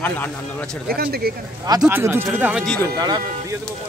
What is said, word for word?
এখান থেকে এখান আমি দিয়ে দেবো।